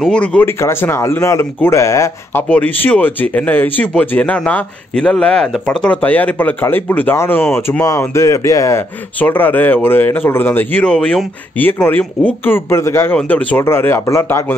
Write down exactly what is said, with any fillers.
நூறு கோடி கலெக்ஷனை அள்ளினாலும் கூட அப்போ ஒரு இஷ்யூ போச்சு. என்ன இஷ்யூ போச்சு என்னன்னா, இல்லை இல்லை அந்த படத்தோட தயாரிப்பாளர் கலைப்புலி தானும் சும்மா வந்து அப்படியே சொல்கிறாரு, ஒரு என்ன சொல்கிறது அந்த ஹீரோவையும் இயக்குனரையும் ஊக்குவிப்பதற்காக வந்து அப்படி சொல்கிறாரு அப்படிலாம் டாக் வந்து